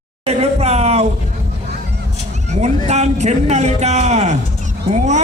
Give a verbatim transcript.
หรือเปล่าหมุนตามเข็มนาฬิกาหัว